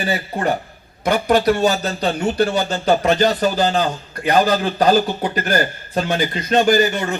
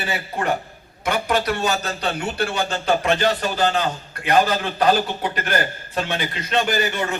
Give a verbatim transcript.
ಕೂಡ ಪ್ರಪ್ರಥಮವಾದಂತ ನೂತನವಾದಂತ ಪ್ರಜಾಸೌಧಾನ ಯಾವ್ದಾದ್ರು ತಾಲೂಕು ಕೊಟ್ಟಿದ್ರೆ ಸನ್ಮಾನ್ಯ ಕೃಷ್ಣ ಬೈರೇಗೌಡರು